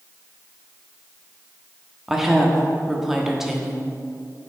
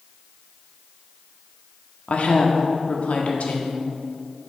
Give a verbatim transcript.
"I have," replied D'Artagnan.